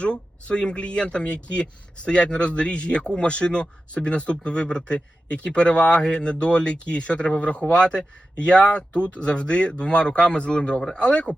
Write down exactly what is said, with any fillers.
своїм клієнтам, які стоять на роздоріжжі, яку машину собі наступно вибрати, які переваги, недоліки, що треба врахувати. Я тут завжди двома руками за Land Rover. Але